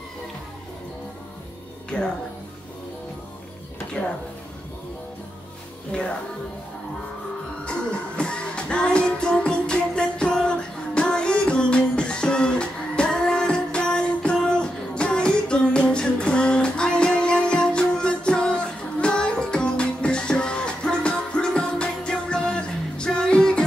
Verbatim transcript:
Get up. Get up. Get up. 나의 통곡했던 것 나 이거는 내 손 달라는 나의 또 야 이건 괜찮고 아야야야 좀만 더 나 이거 going 내 손 Put it on, put it on, make them run 자 이거